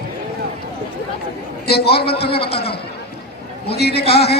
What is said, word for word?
एक और मंत्र में बताता हूँ। मोदी जी ने कहा है